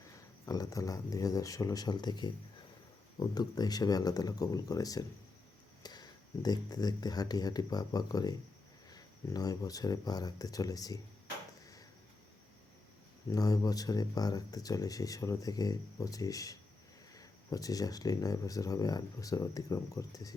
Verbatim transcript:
আল্লাহ তাআলা দুই হাজার ষোলো সাল থেকে উদ্যোক্তা হিসেবে আল্লাহ তাআলা কবুল করেছেন। দেখতে দেখতে হাঁটি হাঁটি পা পা করে নয় বছরে পা রাখতে চলেছি নয় বছরে পা রাখতে চলেছি ষোলো থেকে পঁচিশ পঁচিশ আসলেই নয় বছর হবে, আট বছর অতিক্রম করতেছি।